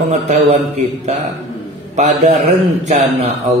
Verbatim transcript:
pengetahuan kita pada rencana Allah